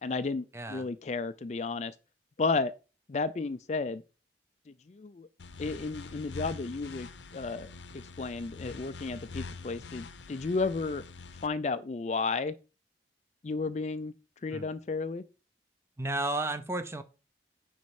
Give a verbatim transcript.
and I didn't Yeah. really care, to be honest. But that being said, did you i in in the job that you've ex uh, explained at working at the pizza place, did did you ever find out why you were being treated Mm. unfairly? No, unfortunately